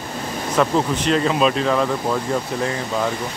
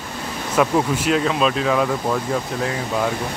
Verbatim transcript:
सबको खुशी है कि हम मोटी नाला तक पहुँच गए। अब चलेंगे बाहर को।